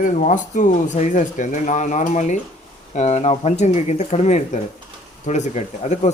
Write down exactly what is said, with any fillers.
ಇದು ವಾಸ್ತು ಸೈಜ್ ಅಷ್ಟೇ, ಅಂದರೆ ನಾರ್ಮಲಿ ನಾವು ಪಂಚಾಂಗಕ್ಕಿಂತ ಕಡಿಮೆ ಇರ್ತಾರೆ ತುಳಸಿ ಕಟ್ಟೆ, ಅದಕ್ಕೋಸ್ಕರ